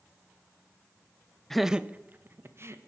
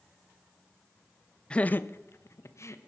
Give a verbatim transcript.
(no speech)